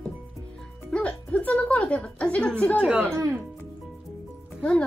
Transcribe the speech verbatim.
なんか普通のコーラとやっぱ味が違うよね。うん、なんだ